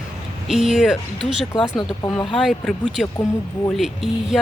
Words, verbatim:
І дуже класно допомагає при будь-якому болі. І я